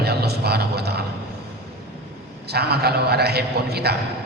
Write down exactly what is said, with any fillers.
Allah Subhanahu wa taala. Sama kalau ada handphone kita,